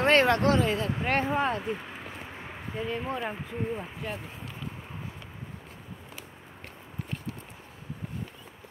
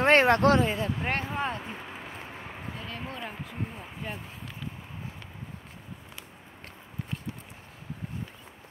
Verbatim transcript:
Doveva correre prehvati, jer je moram čuvati, žabi.